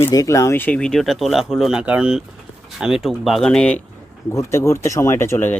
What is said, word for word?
আমি দেখলাম আমি সেই ভিডিওটা তোলা হলো না, কারণ আমি একটু বাগানে ঘুরতে ঘুরতে সময়টা চলে গেছে।